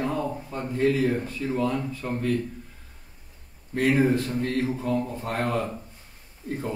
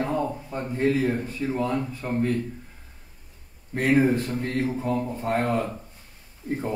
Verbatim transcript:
Herovre fra den hellige Siluan, som vi mindede, som vi kunne komme og fejre i går.